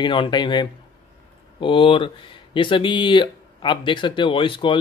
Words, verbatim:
On time है। और ये सभी आप देख सकते हो वॉइस कॉल